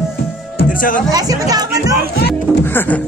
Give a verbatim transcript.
ऐसे बजाओ